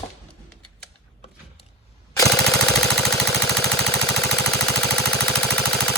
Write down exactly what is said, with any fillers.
(no speech)